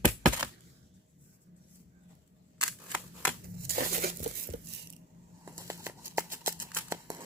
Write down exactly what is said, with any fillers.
(no speech)